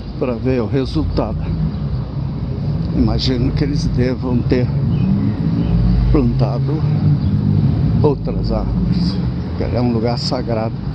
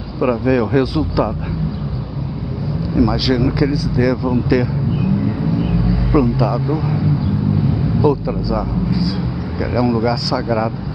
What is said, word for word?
para ver o resultado. Imagino que eles devam ter plantado outras árvores, porque é um lugar sagrado.